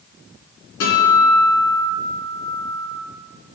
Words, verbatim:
(no speech)